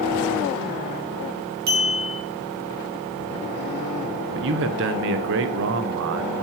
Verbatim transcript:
You have done me a great wrong, Lot.